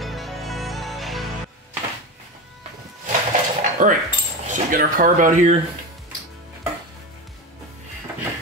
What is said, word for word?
All right, so we got our carb out here.